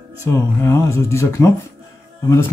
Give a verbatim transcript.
So, ja, also dieser Knopf, wenn man das